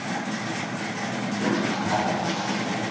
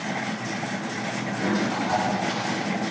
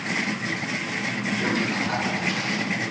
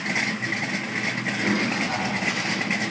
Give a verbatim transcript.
(no speech)